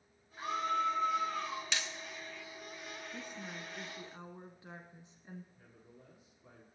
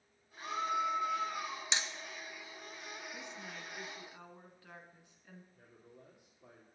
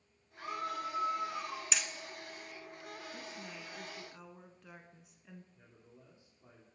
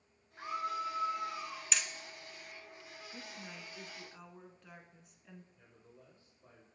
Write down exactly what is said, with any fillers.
This night is the hour of darkness, and